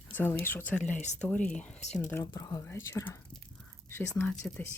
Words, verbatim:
Залишу це для історії. Всім доброго вечора. шістнадцяте